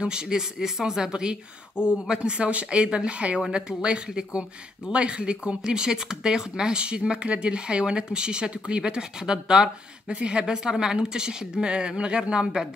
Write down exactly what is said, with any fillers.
همش لي سانز ابري. وما تنساوش ايضا الحيوانات، الله يخليكم الله يخليكم اللي مشى يتقدا ياخذ معاه شي الماكله ديال الحيوانات، مشيشات وكليبات وحط حدا الدار ما فيها باس، راه ما عندهم حتى شي حد من غيرنا من بعد